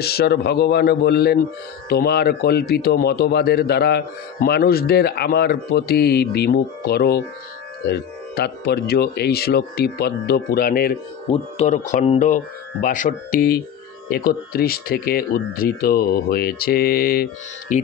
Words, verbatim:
ঈশ্বর ভগবান বললেন, তোমার কল্পিত মতবাদের দ্বারা মানুষদের আমার প্রতি বিমুখ করো। তাৎপর্য, এই শ্লোকটি পদ্ম পুরাণের উত্তরখণ্ড বাষট্টি একত্রিশ থেকে উদ্ধৃত হয়েছে।